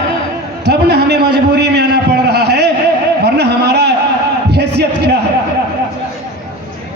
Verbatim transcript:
तब न हमें मजबूरी में आना पड़ रहा है, वरना हमारा हैसियत क्या है।